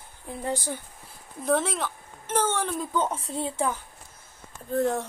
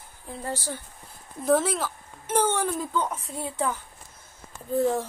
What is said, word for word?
Men altså, lønninger nederne mit bord, fordi der er blevet lavet